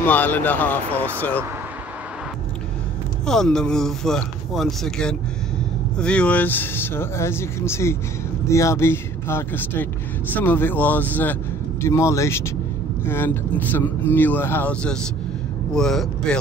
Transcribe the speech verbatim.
A mile and a half or so. On the move uh, once again, viewers. So as you can see, the Abbey Park Estate, some of it was uh, demolished and some newer houses were built.